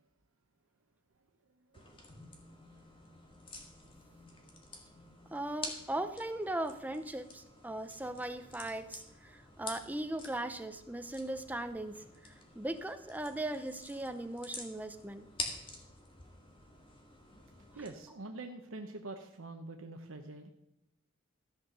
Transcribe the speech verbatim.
Uh, offline uh, friendships uh, survive fights, uh, ego clashes, misunderstandings because uh, they are history and emotional investment. Yes, online friendship are strong but you know fragile.